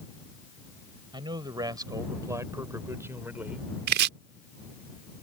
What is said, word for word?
"I know the rascal," replied Parker good-humouredly.